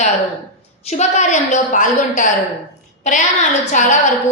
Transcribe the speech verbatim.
శుభకార్యంలో పాల్గొంటారు. ప్రయాణాలు చాలా వరకు